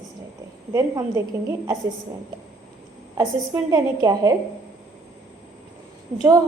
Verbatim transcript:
रहते हैं। देन हम देखेंगे असेसमेंट। असेसमेंट यानी क्या है, जो